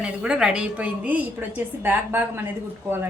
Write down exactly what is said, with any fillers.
అనేది కూడా రెడీ అయిపోయింది. ఇప్పుడు వచ్చేసి బ్యాక్ భాగం అనేది కుట్టుకోవాలండి.